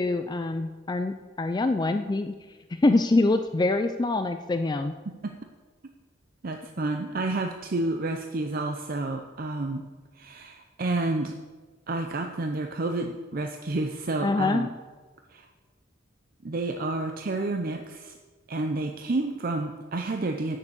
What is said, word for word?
um, our our young one, he she looks very small next to him. That's fun. I have two rescues also, um, and I got them. They're COVID rescues, so uh-huh. um, they are terrier mix, and they came from. I had their D N A.